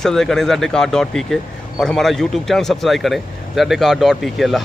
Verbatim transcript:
Subscribe करें Z car dot P के और हमारा यूट्यूब चैनल सब्सक्राइब करें जेड कार डॉट पी के।